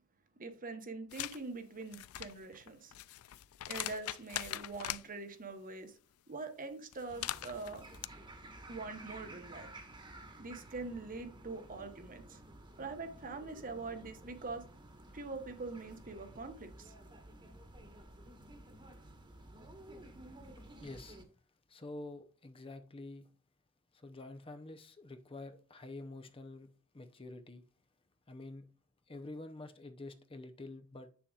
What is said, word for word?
Difference in thinking between generations. Elders may want traditional ways, while youngsters uh, want modern life. This can lead to arguments. Private families avoid this because fewer people means fewer conflicts. Yes. So exactly. So joint families require high emotional maturity. I mean, everyone must adjust a little, but